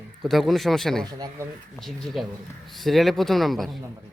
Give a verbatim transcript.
কোথাও কোনো সমস্যা নেই, একদম ঝিকঝিকা গরু। সিরিয়ালে প্রথম নাম্বার।